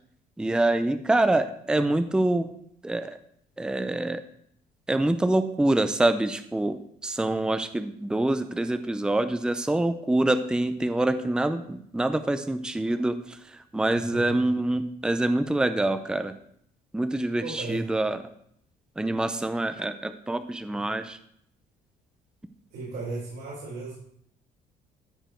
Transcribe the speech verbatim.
E aí, cara, é muito. É, é, é muita loucura, sabe? Tipo, são acho que doze treze episódios, é só loucura. Tem, tem hora que nada, nada faz sentido, mas é, mu- mas é muito legal, cara. Muito divertido. Correto. A animação é, é, é top demais. E parece massa mesmo.